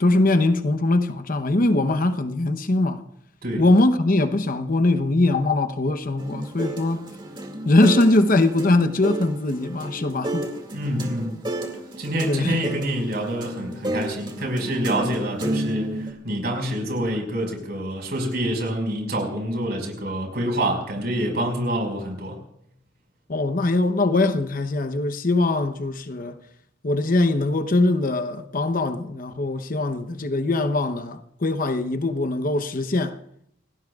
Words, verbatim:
都是面临重重的挑战嘛。因为我们还很年轻嘛，对，我们可能也不想过那种一眼望到头的生活，所以说人生就在于不断的折腾自己嘛，是吧？嗯嗯。今天今天也跟你聊得很很开心，特别是了解了就是你当时作为一个这个硕士毕业生，你找工作的这个规划，感觉也帮助到了我很多。哦，那也那我也很开心啊，就是希望就是我的建议能够真正的帮到你，然后希望你的这个愿望呢，规划也一步步能够实现。